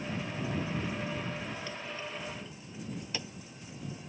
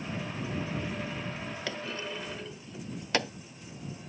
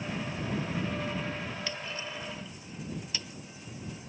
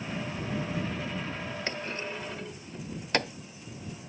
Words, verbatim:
(no speech)